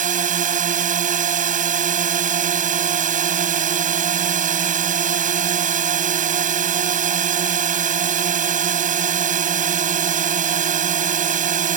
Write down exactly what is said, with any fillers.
(no speech)